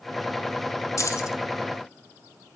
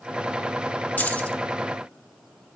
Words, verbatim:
(no speech)